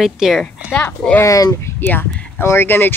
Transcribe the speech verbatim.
right there. That far. And yeah, and we're gonna